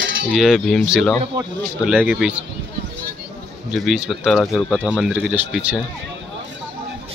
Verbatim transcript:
ये भीमशिला प्रलय के पीछे जो बीच पत्ता रखे रुका था मंदिर के जस्ट पीछे।